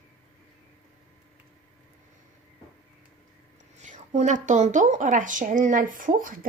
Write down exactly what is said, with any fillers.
ونطوندو راه شعلنا الفوق